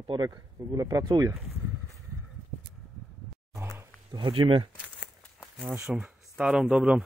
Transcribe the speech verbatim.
Porek w ogóle pracuje. Dochodzimy na naszą starą, dobrą